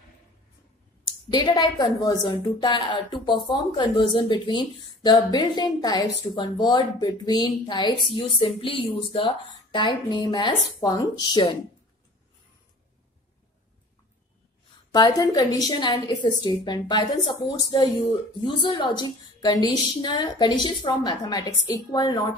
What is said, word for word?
Data type conversion, to, uh, to perform conversion between the built-in types, to convert between types, you simply use the type name as function. Python condition and if statement. Python supports the user logic conditional conditions from mathematics: equal, not